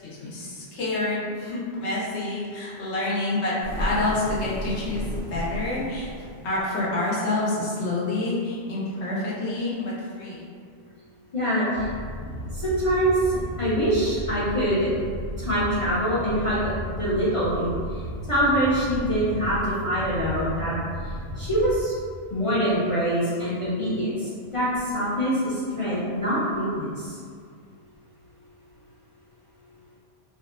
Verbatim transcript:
Excuse me, scared, messy, learning, but adults who get to choose better our, for ourselves slowly, imperfectly, but free. Yeah, sometimes I wish I could time travel and hug the little me. Tell her she didn't have to fight alone, that she was more than grace and obedience. That softness is strength, not weakness.